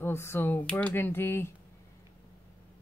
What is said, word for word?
also burgundy,